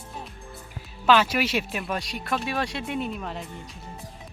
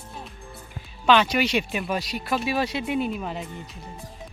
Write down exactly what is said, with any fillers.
পাঁচই সেপ্টেম্বর শিক্ষক দিবসের দিন ইনি মারা গিয়েছিলেন।